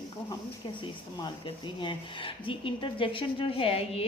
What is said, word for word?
को हम कैसे इस्तेमाल करते हैं जी। इंटरजेक्शन जो है ये